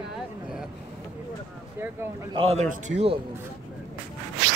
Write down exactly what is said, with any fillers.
Yeah. They're going to oh, there's two of them.